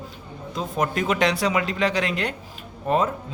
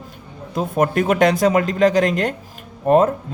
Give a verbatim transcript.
तो फोर्टी को टेन से मल्टीप्लाई करेंगे और